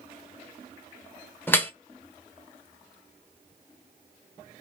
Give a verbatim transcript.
(no speech)